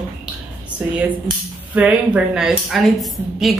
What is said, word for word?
So yes, it's very very nice and it's big.